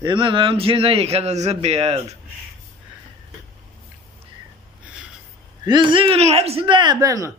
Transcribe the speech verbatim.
Immer Wärmchen, ich kann das nicht behalten. Wir sind noch ein bisschen da, Bänger.